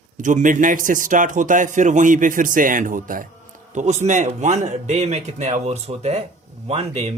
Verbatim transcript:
जो मिडनाइट से स्टार्ट होता है फिर वहीं पे फिर से एंड होता है। तो उसमें वन डे में कितने आवर्स होते हैं? One day